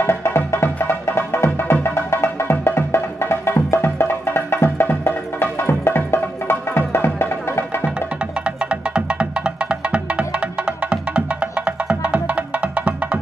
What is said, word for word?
(no speech)